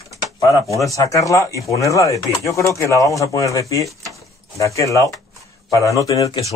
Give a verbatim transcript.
para poder sacarla y ponerla de pie. Yo creo que la vamos a poner de pie de aquel lado para no tener que